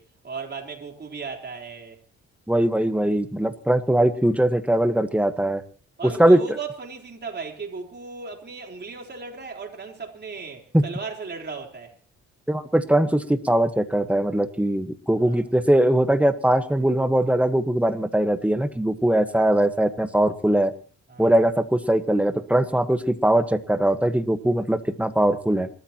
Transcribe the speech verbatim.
और बाद में गोकू भी आता है। वही वही वही मतलब ट्रस्ट भाई फ्यूचर से ट्रेवल करके आता है। और उसका भी वो ट... बहुत फनी सीन था भाई कि गोकू अपनी उंगलियों से लड़ रहा है और ट्रंक्स अपने तलवार से लड़ रहा होता है। वहाँ पे ट्रंक्स उसकी पावर चेक करता है मतलब कि गोकू की जैसे होता क्या है पास्ट में बुलमा बहुत ज्यादा गोकू के बारे में बताई रहती है ना कि गोकू ऐसा है वैसा है इतना पावरफुल है वो हाँ रहेगा सब कुछ सही कर लेगा तो ट्रंक्स वहाँ पे उसकी पावर चेक कर रहा होता है कि गोकू मतलब कितना पावरफुल है।